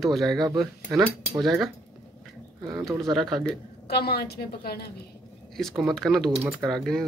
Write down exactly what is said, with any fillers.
तो हो जाएगा अब, है ना, हो जाएगा। हाँ थोड़ा सा रख आगे, कम आंच में पकाना भी। इसको मत करना, दूर मत कर आगे।